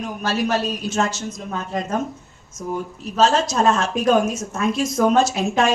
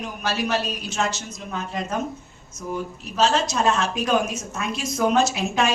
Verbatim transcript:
మళ్ళీ మళ్ళీ ఇంటరాక్షన్స్లో మాట్లాడదాం. సో ఇవాళ చాలా హ్యాపీగా ఉంది. So thank you so much entire